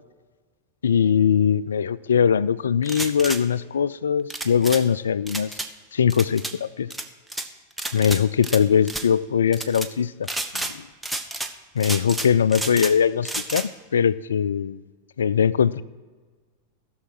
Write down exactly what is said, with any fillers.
y me dijo que hablando conmigo de algunas cosas, luego de, no sé, algunas cinco o seis terapias, me dijo que tal vez yo podía ser autista. Me dijo que no me podía diagnosticar, pero que, que ella encontró.